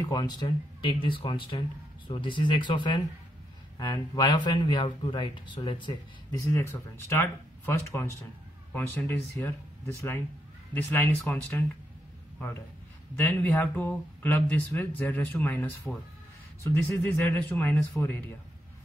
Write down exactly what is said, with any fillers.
constant, take this constant, so this is x of n, and y of n we have to write. So let's say this is x of n. Start first constant, constant is here, this line, this line is constant. Alright, then we have to club this with z raised to minus four. So this is the z raised to minus four area.